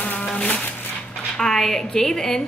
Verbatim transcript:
Um, I gave in